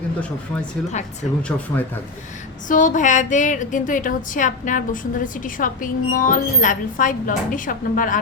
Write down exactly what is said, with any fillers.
কিন্তু সবসময় ছিল এবং সবসময় থাকবে। সো ভাইয়াদের কিন্তু এটা হচ্ছে আপনার Bashundhara city shopping mall level five block D shop number